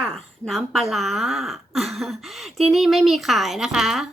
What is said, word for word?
น้ำปลาร้าที่นี่ไม่มีขายนะคะ